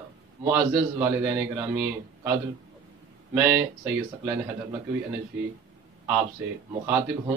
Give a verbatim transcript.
मुअज़्ज़ज़ वालिदैन गिरामी क़द्र, मैं सैयद सकलैन हैदर नकवी नजफ़ी आपसे मुखातिब हूँ।